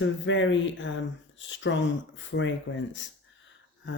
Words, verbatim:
a very um, strong fragrance.